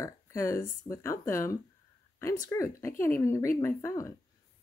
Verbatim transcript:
because without them, I'm screwed. I can't even read my phone.